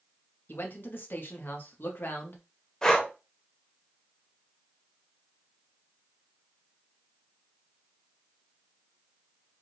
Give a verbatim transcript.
He went into the station house, looked round.